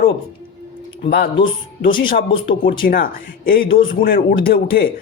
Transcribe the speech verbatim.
বা দোষ দোষী সাব্যস্ত করছি না, এই দোষ গুণের ঊর্ধ্বে উঠে